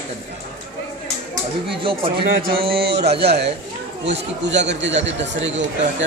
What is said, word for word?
अभी भी जो पटना जो राजा है वो इसकी पूजा करके जाते दशहरे के ऊपर